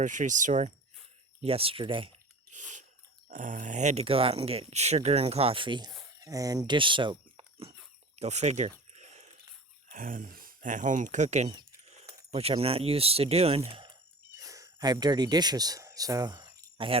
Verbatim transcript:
grocery store yesterday. Uh, I had to go out and get sugar and coffee and dish soap. Go figure. Um, at home cooking, which I'm not used to doing, I have dirty dishes, so I had